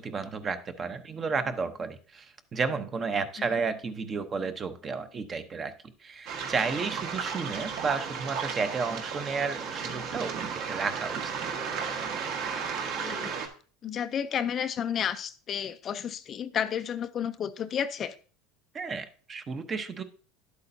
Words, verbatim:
প্রতিবান্ধব রাখতে পারেন, এগুলো রাখা দরকারি। যেমন কোনো অ্যাপ হুম। ছাড়াই আরকি ভিডিও কলে যোগ দেওয়া, এই টাইপের আরকি। চাইলেই শুধু শুনে বা শুধুমাত্র চ্যাটে অংশ নেয়ার সুযোগটাও এক্ষেত্রে রাখা উচিত। যাদের ক্যামেরার সামনে আসতে অস্বস্তি, তাদের জন্য কোনো পদ্ধতি আছে? হ্যাঁ, শুরুতে শুধু